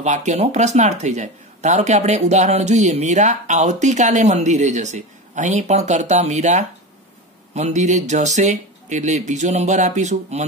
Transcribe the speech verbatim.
વાક્યનો પ્રશ્નાર્થ થઈ જાય. ધારો કે આપણે ઉદાહરણ જોઈએ, મીરા આવતીકાલે મંદિરે જશે. અહીં પણ કરતા મીરા મંદિરે જશે એટલે બીજો નંબર આપીશું.